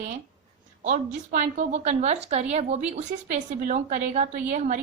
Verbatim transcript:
हैं और जिस पॉइंट को वो कन्वर्ज करी है वो भी उसी स्पेस से बिलोंग करेगा, तो ये हमारी